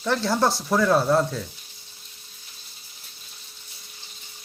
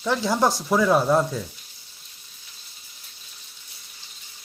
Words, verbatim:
딸기 한 박스 보내라 나한테.